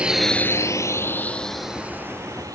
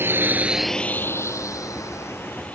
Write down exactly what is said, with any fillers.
(no speech)